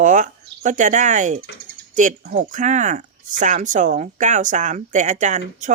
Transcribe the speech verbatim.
ก็จะได้เจ็ดหกห้าสามสองเก้าสามแต่อาจารย์ชอบ